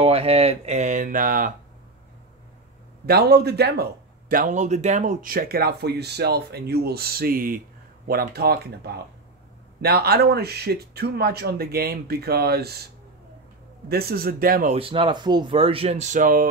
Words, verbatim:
go ahead and uh, download the demo. Download the demo, check it out for yourself, and you will see what I'm talking about. Now, I don't want to shit too much on the game because this is a demo. It's not a full version, so